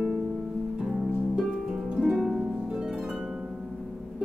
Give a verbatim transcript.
(no speech)